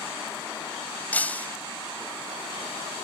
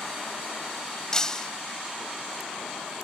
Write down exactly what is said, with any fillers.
(no speech)